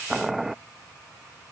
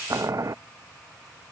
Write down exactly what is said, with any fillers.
(no speech)